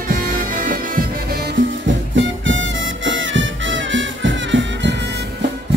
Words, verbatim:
(no speech)